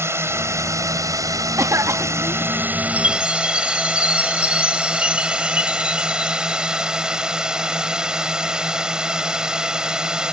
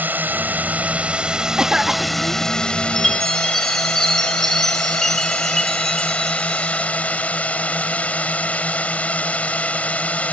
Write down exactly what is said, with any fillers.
(no speech)